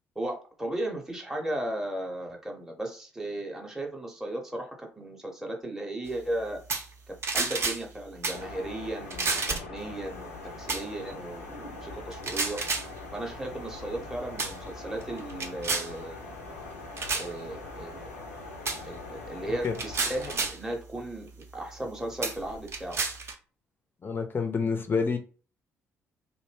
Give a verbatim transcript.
هو طبيعي مفيش حاجة كاملة، بس أنا شايف إن الصياد صراحة كانت من المسلسلات اللي هي كانت قلب الدنيا فعلا، جماهيريا وفنيا وتمثيليا وموسيقى تصويرية. فأنا شايف إن الصياد فعلا من المسلسلات ال- اللي هي اوكي. تستاهل إنها تكون أحسن مسلسل في العهد بتاعه. انا كان بالنسبه لي